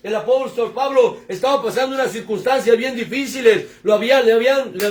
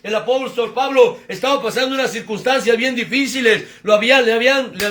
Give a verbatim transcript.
El apóstol Pablo estaba pasando unas circunstancias bien difíciles, lo habían, le habían, le